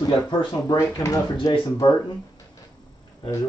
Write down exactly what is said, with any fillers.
We got a personal break coming up for Jason Burton. There's